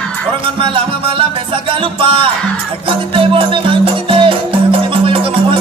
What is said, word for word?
Orangan malam malam besa galupa. Agak tebo de